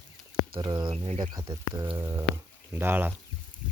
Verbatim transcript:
तर मेंढ्या खात्यात डाळा